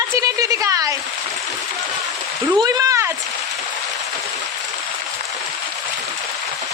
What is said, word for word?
রুই মাছ